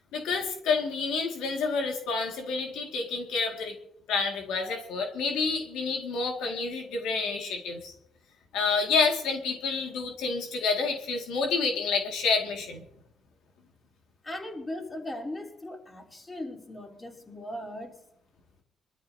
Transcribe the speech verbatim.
Because convenience wins over responsibility, taking care of the re- planet requires effort. Maybe we need more community driven initiatives. Uh, yes, when people do things together, it feels motivating like a shared mission. And it builds awareness through actions, not just words.